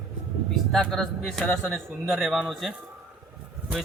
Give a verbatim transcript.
પિસ્તા crush બી સરસ અને સુંદર રહેવાનો છે.